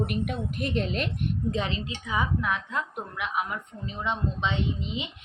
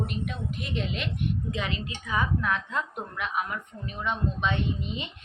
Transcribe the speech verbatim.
রেকর্ডিংটা উঠে গেলে গ্যারেন্টি থাক না থাক তোমরা আমার ফোনে ওরা মোবাইল নিয়ে